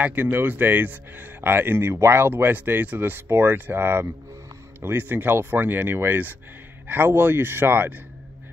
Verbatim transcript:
Back in those days, uh, in the Wild West days of the sport, um, at least in California anyways, how well you shot